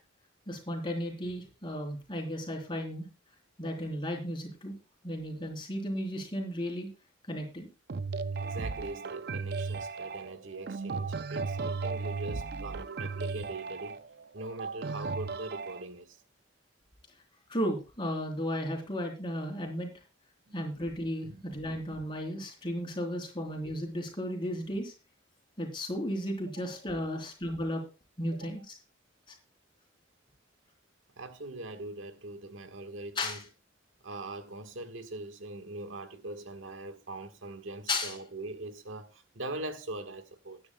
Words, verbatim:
The spontaneity, um, I guess I find that in live music too, when you can see the musician really connecting. Exactly, it's that connections, that energy exchange. It's something you just can't replicate digitally, no matter how good the recording is. True, uh, though I have to ad- uh, admit I'm pretty reliant on my streaming service for my music discovery these days. It's so easy to just uh, stumble up new things. Absolutely, I do that too. The, my algorithms are constantly suggesting new articles, and I have found some gems that way. It's a double-edged sword, I suppose.